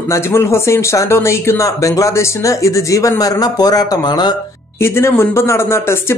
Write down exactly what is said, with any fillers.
നജ്മുൽ ഹുസൈൻ ഷാൻഡോ നയിക്കുന്ന ബംഗ്ലാദേശിന് ഇത് ജീവൻ മരണ പോരാട്ടമാണ്. ഇതിനു മുൻപ് നടന്ന ടെസ്റ്റ്